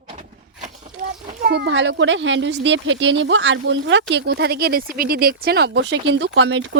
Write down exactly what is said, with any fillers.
খুব ভালো করে হ্যান্ড ওয়াশ দিয়ে ফেটিয়ে নিব। আর বন্ধুরা কে কোথা থেকে রেসিপিটি দেখছেন অবশ্যই কিন্তু কমেন্ট